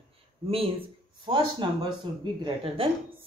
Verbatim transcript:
Means first number should be greater than